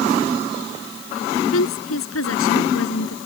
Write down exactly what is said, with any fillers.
Hence his possession was in